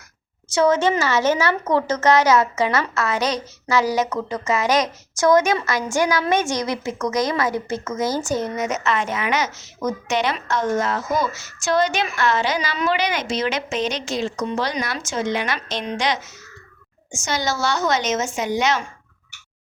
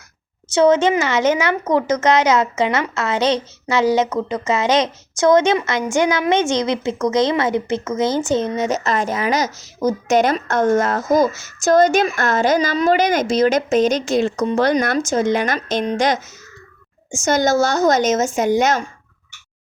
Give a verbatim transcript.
ചോദ്യം നാല്. നാം കൂട്ടുകാരാക്കണം ആരെ? നല്ല കൂട്ടുകാരെ. ചോദ്യം അഞ്ച്. നമ്മെ ജീവിപ്പിക്കുകയും മരിപ്പിക്കുകയും ചെയ്യുന്നത് ആരാണ്? ഉത്തരം അല്ലാഹു. ചോദ്യം ആറ്. നമ്മുടെ നബിയുടെ പേര് കേൾക്കുമ്പോൾ നാം ചൊല്ലണം എന്ത്? സ്വല്ലല്ലാഹു അലൈഹി വസല്ലം.